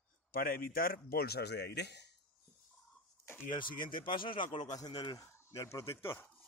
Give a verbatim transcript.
para evitar bolsas de aire. Y el siguiente paso es la colocación del, del protector.